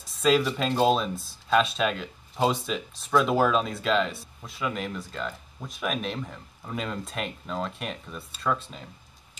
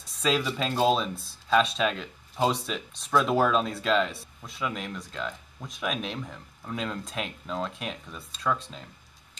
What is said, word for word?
Save the pangolins. Hashtag it. Post it. Spread the word on these guys. What should I name this guy? What should I name him? I'm gonna name him Tank. No, I can't, because that's the truck's name.